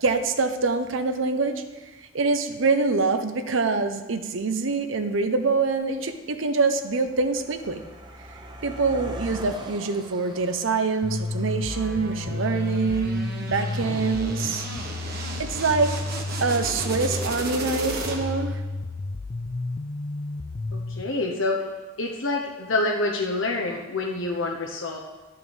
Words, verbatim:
get stuff done kind of language. It is really loved because it's easy and readable and it, ju- you can just build things quickly. People use that usually for data science, automation, machine learning, backends. It's like a Swiss Army knife, you know? Okay, so it's like the language you learn when you want results